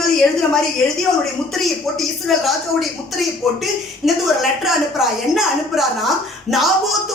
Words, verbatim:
எழுதுற மாதிரி எழுதி அவருடைய முத்திரையை போட்டு இஸ்ரவேல் ராஜாவுடைய முத்திரையை போட்டு இங்கிருந்து ஒரு லெட்டர் அனுப்புறா. என்ன அனுப்புறான்னா, நாபோத்து